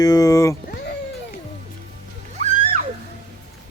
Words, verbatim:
you.